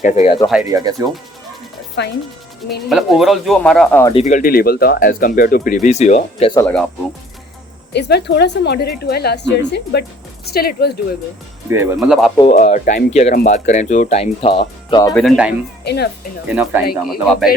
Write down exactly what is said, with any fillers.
कैसे गया? तो हाय रिया, कैसे हो? फाइन। मतलब ओवरऑल जो हमारा डिफिकल्टी लेवल था as compare to previous year, कैसा लगा आपको? इस बार थोड़ा सा मॉडरेट हुआ है लास्ट ईयर से, but still it was doable. Doable मतलब आपको टाइम uh, की अगर हम बात करें तो टाइम था, with in time enough enough enough time था, मतलब आप